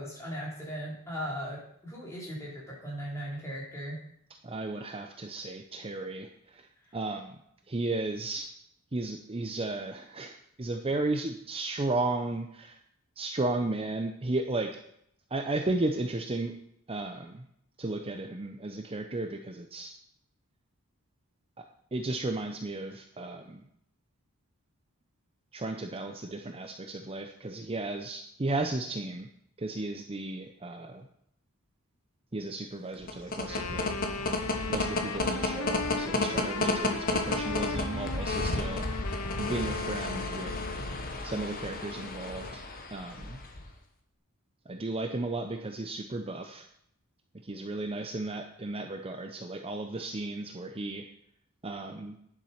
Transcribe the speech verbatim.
on accident. Uh, who is your favorite Brooklyn Nine-Nine character? I would have to say Terry. Um, he is he's he's a he's a very strong strong man. He like I, I think it's interesting um, to look at him as a character because it's it just reminds me of um, trying to balance the different aspects of life because he has he has his team because he is the uh, he is a supervisor to like most of the most of the people in the show. So he's trying to maintain his professionalism while also still being a friend with some of the characters involved. Um, I do like him a lot because he's super buff. Like he's really nice in that in that regard. So like all of the scenes where he um,